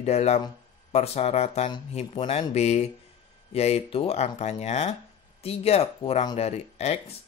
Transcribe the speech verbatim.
dalam persyaratan himpunan B, yaitu angkanya tiga kurang dari X